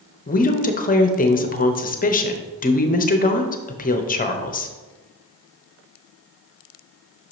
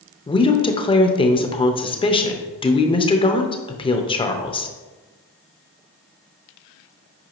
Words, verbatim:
"We don't declare things upon suspicion, do we, Mr. Gaunt?" appealed Charles.